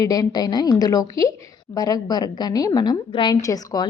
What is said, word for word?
Ingredient అయినా ఇందులోకి బరక్ బరక్గానే మనం గ్రైండ్ చేసుకోవాలి.